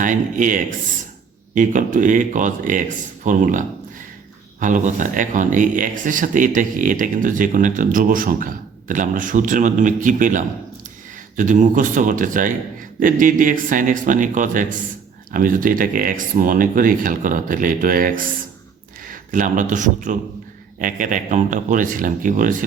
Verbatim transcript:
Sign A x equal to A cos x formula. ভালো কথা। এখন এই এক্সের সাথে এটা কি, এটা কিন্তু যে কোনো একটা ধ্রুব সংখ্যা। তাহলে আমরা সূত্রের মাধ্যমে কি পেলাম, যদি মুখস্থ করতে চাই যে D D x sine x মানে কজ এক্স, আমি যদি এটাকে এক্স মনে করি খেয়াল করা, তাহলে এটা এক্স। তাহলে আমরা তো সূত্র একের এক নম্বরটা পড়েছিলাম, কি পড়েছিলাম?